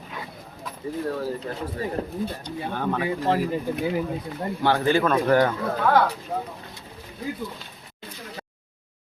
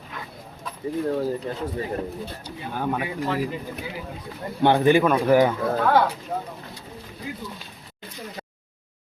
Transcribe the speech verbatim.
మనకు తెలియకుండా ఉంటుంది.